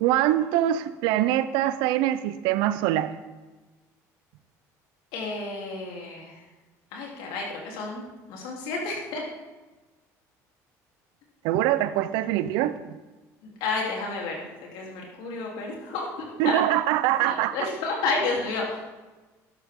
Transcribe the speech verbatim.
¿Cuántos planetas hay en el sistema solar? Eh... Ay, caray, creo que son, ¿no son siete? ¿Segura? ¿Respuesta definitiva? Ay, déjame ver, sé que es Mercurio, perdón. Ay, Dios mío.